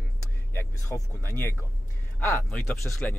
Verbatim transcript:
jakby schowku na niego. A, no i to przeszklenie.